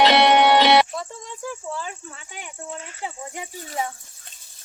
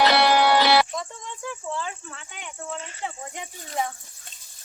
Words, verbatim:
কত বছর পর মাথায় এত বড় একটা বোঝা তুললাম।